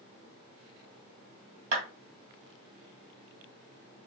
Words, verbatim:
(no speech)